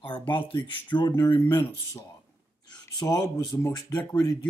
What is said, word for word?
are about the extraordinary men of Sogd. Sogd was the most decorated